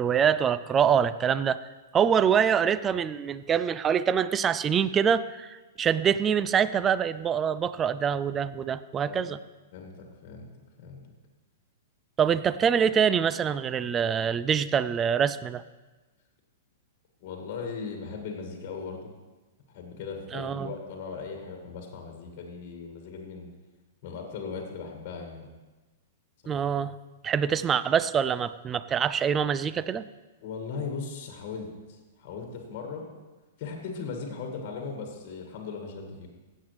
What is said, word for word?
روايات ولا قراءه ولا الكلام ده. هو روايه قريتها من من كام من حوالي تمن تسع سنين كده، شدتني من ساعتها بقى بقيت بقرا بقرا ده وده وده وهكذا. فهمتك فهمتك فهمتك. طب انت بتعمل ايه تاني مثلا غير ال- الديجيتال رسم ده؟ والله بحب المزيكا قوي برضه. بحب كده في اي اه. وقت وانا بعمل اي حاجه اكون بسمع مزيكا. دي المزيكا دي من من اكتر الهوايات اللي بحبها يعني. اه، تحب تسمع بس ولا ما ما بتلعبش اي نوع مزيكا كده؟ والله بص، حاولت حاولت في مره في حاجتين في المزيكا حاولت اتعلمهم، بس الحمد لله فشلت فيهم.